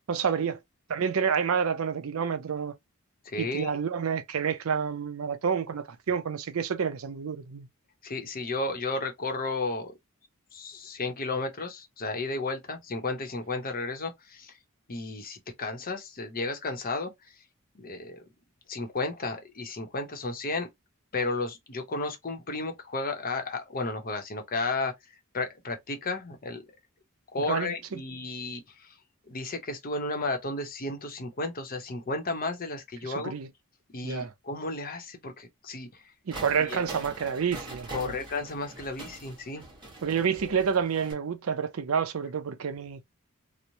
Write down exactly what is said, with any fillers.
No sabría. También tiene, hay maratones de kilómetros y Sí, triatlones que mezclan maratón con natación, con no sé qué, eso tiene que ser muy duro también. sí, sí, yo, yo recorro cien kilómetros, o sea, ida y vuelta, cincuenta y cincuenta regreso, y si te cansas, te llegas cansado, eh, cincuenta y cincuenta son cien, pero los, yo conozco un primo que juega, ah, ah, bueno, no juega, sino que ah, pra- practica, el, Running, corre sí, y dice que estuvo en una maratón de ciento cincuenta, o sea, cincuenta más de las que yo hago. Jesucristo. ¿Y Ya. cómo le hace? Porque si Y correr cansa más que la bici. correr cansa más que la bici, sí. Porque yo bicicleta también me gusta, he practicado, sobre todo porque mi,